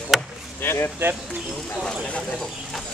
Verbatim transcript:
เจ็ดเจ็ด